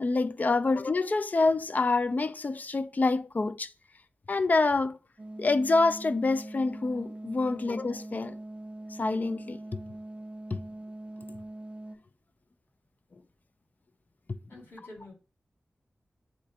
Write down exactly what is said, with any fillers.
Like our future selves are mix of strict life coach and a exhausted best friend who won't let us fail silently. And future me